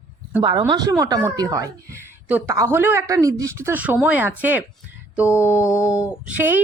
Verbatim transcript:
বারো মাসই মোটামুটি হয়, তো তাহলেও একটা নির্দিষ্ট সময় আছে। তো সেই